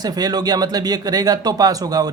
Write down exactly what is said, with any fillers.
से फेल हो गया, मतलब ये करेगा तो पास होगा, और